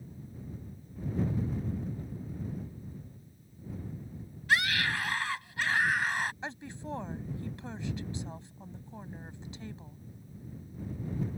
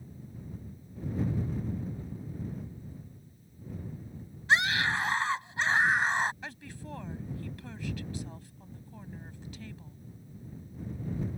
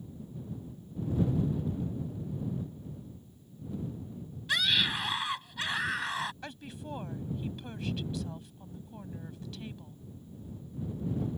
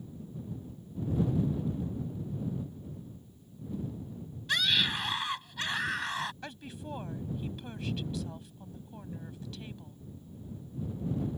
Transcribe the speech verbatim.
As before, he perched himself on the corner of the table.